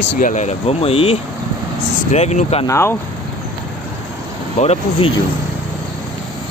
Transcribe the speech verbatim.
Isso, galera, vamos aí, se inscreve no canal, bora pro vídeo.